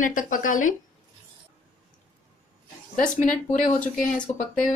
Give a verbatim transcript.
Minute तक पका लें। दस मिनट पूरे हो चुके हैं इसको पकते हुए।